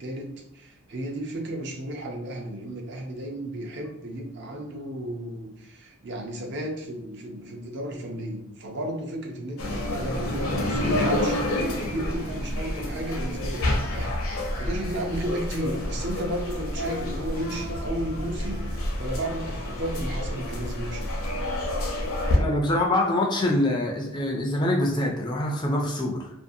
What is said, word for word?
تالت، هي دي فكرة مش مريحة للأهل، لأن الأهل دايما بيحب يبقى عنده يعني ثبات في ال- في, ال- في الإدارة الفنية. فبرضه فكرة إن أنت تبقى في حاجة دي بتبقى مش أفضل حاجة بالنسبة لك. فلازم نعمل كده كتير، بس أنت برضه كنت شايف إن هو يمشي أول موسم ولا بعد التخطيطات اللي حصلت كان لازم يمشي؟ انا بصراحه بعد ماتش ال- الزمالك بالذات اللي هو احنا خسرناه في السوبر،